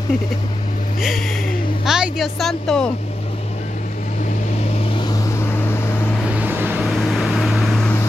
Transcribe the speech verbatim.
Ay, Dios santo.